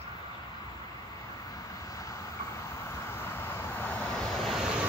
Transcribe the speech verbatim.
(no speech)